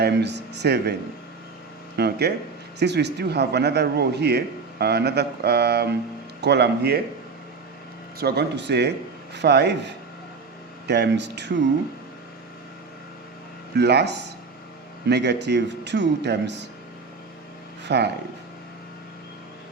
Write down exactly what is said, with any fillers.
times seven. Okay, since we still have another row here, uh, another um, column here, so we're going to say five times two plus negative two times five.